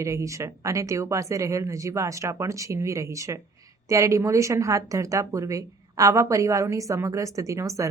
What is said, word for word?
રહી છે અને તેઓ પાસે રહેલ નજીવા આશરા પણ છીનવી રહી છે. ત્યારે ડિમોલિશન હાથ ધરતા પૂર્વે આવા પરિવારોની સમગ્ર સ્થિતિનો સર્વે